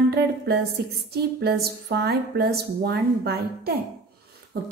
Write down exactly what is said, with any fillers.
one hundred plus sixty plus five plus one by ten.